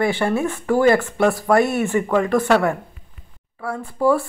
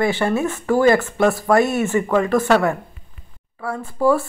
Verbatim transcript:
equation is two x plus y is equal to seven. Transpose